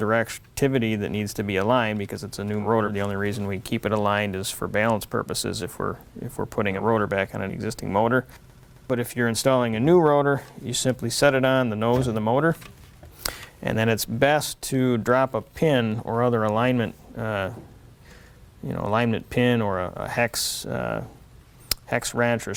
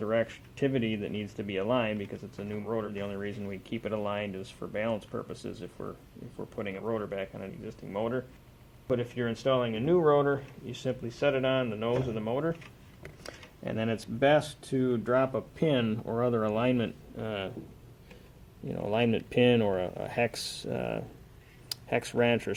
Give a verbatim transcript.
directivity that needs to be aligned because it's a new rotor. The only reason we keep it aligned is for balance purposes if we're, if we're putting a rotor back on an existing motor. But if you're installing a new rotor, you simply set it on the nose of the motor, and then it's best to drop a pin or other alignment, uh, you know, alignment pin or a, a hex, uh, hex wrench or